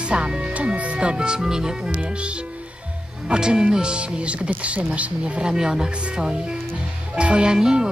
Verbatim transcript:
Sam, czemu zdobyć mnie nie umiesz? O czym myślisz, gdy trzymasz mnie w ramionach swoich? Twoja miłość